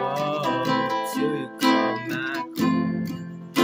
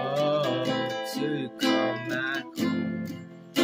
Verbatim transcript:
to come back home.